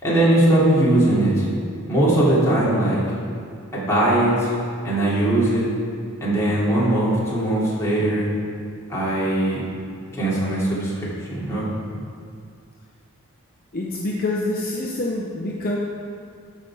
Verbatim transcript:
and then you stop using it. Most of the time, like I buy it and I use it, and then one month, two months later, I cancel my subscription, you know? It's because the system become